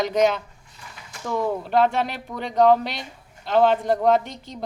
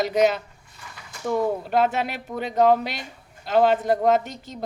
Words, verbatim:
गया तो राजा ने पूरे गांव में आवाज़ लगवा दी कि